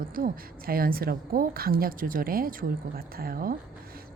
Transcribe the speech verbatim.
것도 자연스럽고 강약 조절에 좋을 것 같아요.